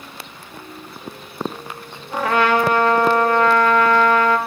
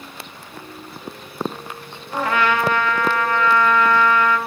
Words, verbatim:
(no speech)